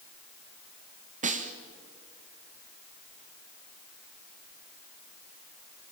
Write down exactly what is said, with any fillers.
(no speech)